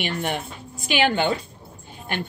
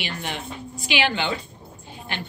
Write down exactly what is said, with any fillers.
in the scan mode and